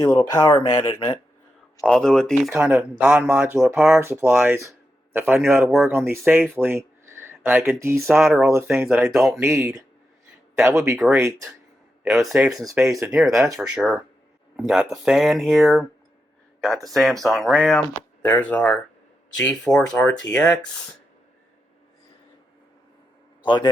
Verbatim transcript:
little power management. Although with these kind of non-modular power supplies, if I knew how to work on these safely, and I could desolder all the things that I don't need, that would be great. It would save some space in here, that's for sure. Got the fan here. Got the Samsung RAM. There's our GeForce R T X. Plugged in.